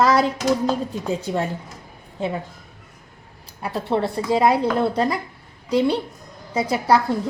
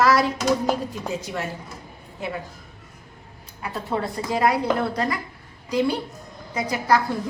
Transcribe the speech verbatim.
बारीक पूड निघते त्याची वाली. हे बघ आता थोडंसं जे राहिलेलं होतं ना ते मी त्याच्यात टाकून घे.